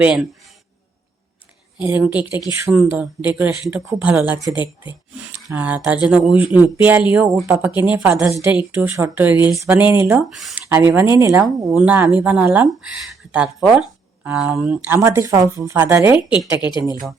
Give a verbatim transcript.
থাকবেন। এই যেমন কেকটা কি সুন্দর, ডেকোরেশনটা খুব ভালো লাগছে দেখতে। আর তার জন্য ওই পিয়ালিও ওর পাপাকে নিয়ে ফাদার্স ডে একটু শর্ট রিলস বানিয়ে নিল, আমি বানিয়ে নিলাম, ও না আমি বানালাম। তারপর আমাদের ফাদারের কেকটা কেটে নিল।